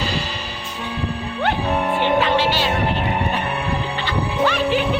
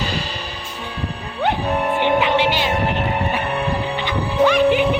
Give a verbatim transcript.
เสียงดังแน่ๆเลย